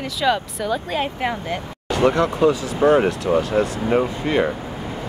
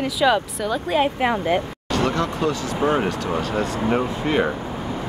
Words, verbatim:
to show up, so luckily I found it. Look how close this bird is to us. It has no fear.